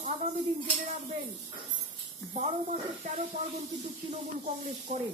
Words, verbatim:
আগামী দিন জেনে রাখবেন, বারো মাসের তেরো পার্বণ কিন্তু তৃণমূল কংগ্রেস করে।